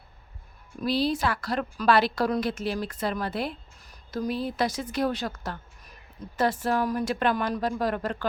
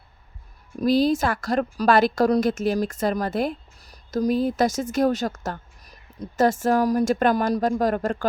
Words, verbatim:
मी साखर बारीक करून घेतली आहे मिक्सरमध्ये, तुम्ही तशीच घेऊ शकता. तसं म्हणजे प्रमाण पण बरोबर क